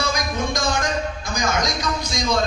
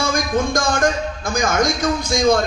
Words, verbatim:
கொண்டாட நம்மை அழைக்கவும் செய்வார்.